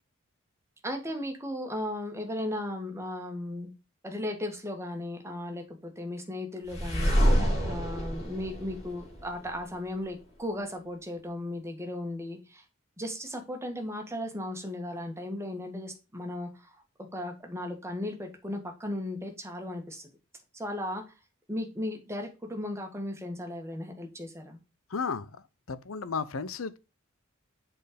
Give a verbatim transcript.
అయితే మీకు ఆహ్, ఎవరైనా ఆహ్, రిలేటివ్స్‌లో గాని ఆహ్, లేకపోతే మీ స్నేహితుల్లో గాని ఆహ్, మీ మీకు ఆట ఆ సమయంలో ఎక్కువగా సపోర్ట్ చేయటం, మీ దగ్గర ఉండి జస్ట్ సపోర్ట్ అంటే మాట్లాడాల్సిన అవసరం లేదు. అలాంటి టైంలో ఏంటంటే జస్ట్ మనం ఒక నాలుగు కన్నీళ్ళు పెట్టుకున్న పక్కనుంటే చాలు అనిపిస్తది. సో, అలా మీ మీ డైరెక్ట్ కుటుంబం కాకుండా మీ ఫ్రెండ్స్ అలా ఎవరైనా హెల్ప్ చేసారా? ఆ! తప్పకుండా మా ఫ్రెండ్స్